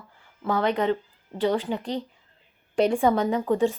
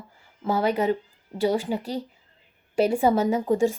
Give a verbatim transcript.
మావయ్య గారు జోష్నకి పెళ్లి సంబంధం కుదురు